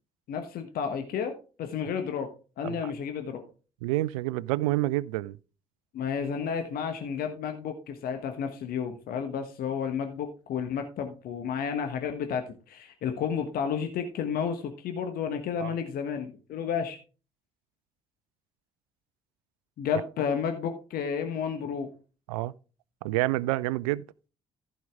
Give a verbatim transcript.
نفس بتاع ايكيا بس من غير دراج. قال طب لي انا مش هجيب دراج. ليه مش هجيب الدراج؟ مهمة جدا. ما هي زنقت معاه عشان جاب ماك بوك في ساعتها في نفس اليوم، فقال بس هو الماك بوك والمكتب ومعايا انا حاجات بتاعت الكومبو بتاع لوجيتك، الماوس والكيبورد، وانا كده اه. ملك زمان. قلت له باشا. جاب ماك بوك ام واحد برو. اه جامد، ده جامد جدا.